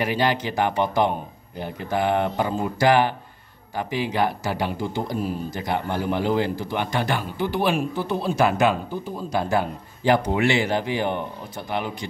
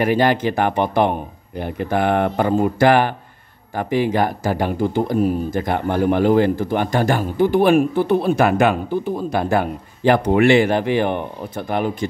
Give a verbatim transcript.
Akhirnya kita potong, ya kita permudah, tapi enggak dadang tutuen, juga malu-maluin, tutuan dandang, tutuen, tutuen dandang, tutuen dandang. Ya boleh, tapi ya ojo terlalu gitu.